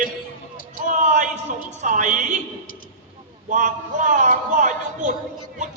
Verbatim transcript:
คลายสงสัยว่าข้าว่าอยู่บุตรบุตร